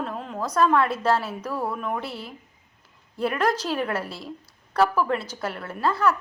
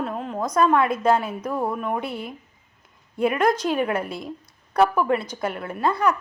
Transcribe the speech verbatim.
ಅವನು ಮೋಸ ಮಾಡಿದ್ದಾನೆಂದು ನೋಡಿ ಎರಡೂ ಚೀಲಗಳಲ್ಲಿ ಕಪ್ಪು ಬೆಣಚು ಕಲ್ಲುಗಳನ್ನು ಹಾಕ್ತಾನೆ.